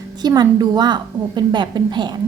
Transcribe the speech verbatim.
ที่มันดูว่าโอ้เป็นแบบเป็นแผน